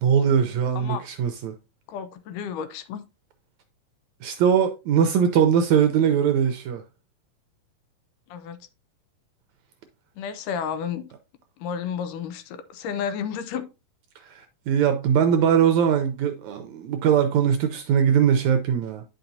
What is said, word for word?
Ne oluyor şu an Ama bakışması? korkutucu bir bakış mı? İşte o nasıl bir tonda söylediğine göre değişiyor. Evet. Neyse ya abim moralim bozulmuştu. Seni arayayım dedim. İyi yaptım. Ben de bari o zaman g- bu kadar konuştuk üstüne gideyim de şey yapayım ya.